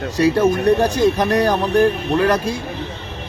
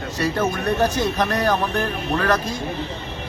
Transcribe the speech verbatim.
সেইটা উল্লেখ আছে। এখানে আমাদের বলে রাখি